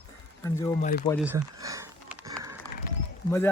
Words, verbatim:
અને જો મારી પોઝિશન મજા